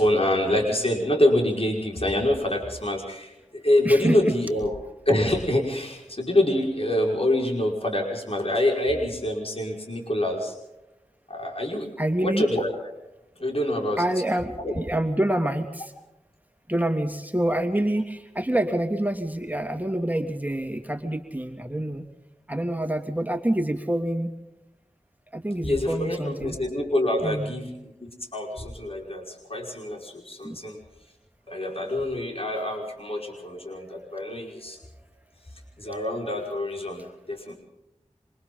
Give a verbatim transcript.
And like you said, not everybody get gifts, and you're not Father Christmas. Eh, but do you know the uh, so do you know the um, origin of Father Christmas? I I heard it's um, Saint Nicholas. Uh, are you I what church? Are really, you? You don't know about I it? am, I'm Donamite, Dunamis. So I really, I feel like Father Christmas is, I I don't know whether it is a Catholic thing. I don't know. I don't know how that is, but I think it's a foreign, I think it's a Yes, a foreign foreign company something. says Nicholas that Yeah. give gifts out or something like that. Quite similar to something like that. I don't know. I have much information on that, but I know it's, it's around that horizon, definitely.